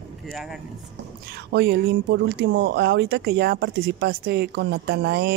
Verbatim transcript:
que hagan eso. Oye, Lynn, por último, ahorita que ya participaste con Natanael